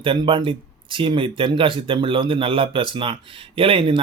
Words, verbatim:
தென்பாண்டி சீமை தென்காசி தமிழில் வந்து நல்லா பேசினா, ஏலே நீ